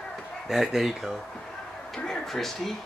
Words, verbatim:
There, there you go. Come here, Christy.